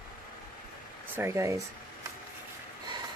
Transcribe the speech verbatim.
Sorry guys.